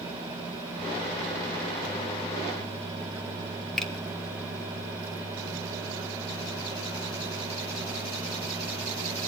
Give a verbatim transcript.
(no speech)